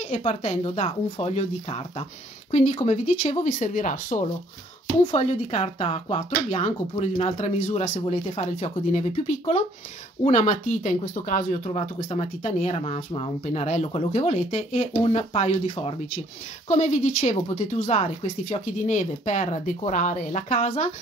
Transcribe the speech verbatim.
e partendo da un foglio di carta. Quindi, come vi dicevo, vi servirà solo un foglio di carta A quattro bianco, oppure di un'altra misura se volete fare il fiocco di neve più piccolo, una matita, in questo caso io ho trovato questa matita nera, ma insomma un pennarello, quello che volete, e un paio di forbici. Come vi dicevo, potete usare questi fiocchi di neve per decorare la casa,